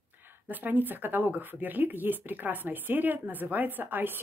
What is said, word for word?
На страницах каталогов Faberlic есть прекрасная серия, называется I C